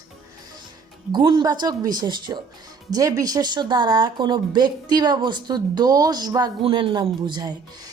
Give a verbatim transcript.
গুণবাচক বিশেষ্য, যে বিশেষ্য দ্বারা কোনো ব্যক্তি বা বস্তুর দোষ বা গুণের নাম বোঝায়।